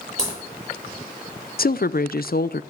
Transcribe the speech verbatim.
Silverbridge is older.